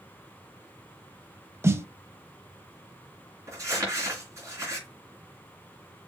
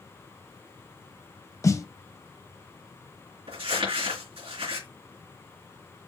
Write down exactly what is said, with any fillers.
(no speech)